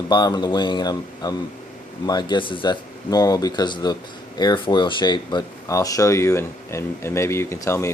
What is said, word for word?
the bottom of the wing, and I'm, I'm my guess is that's normal because of the airfoil shape, but I'll show you, and, and, and maybe you can tell me